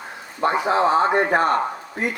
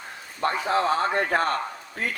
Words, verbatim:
भाई साहब आगे जा, पीछे